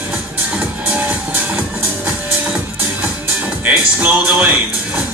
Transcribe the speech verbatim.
Explode away.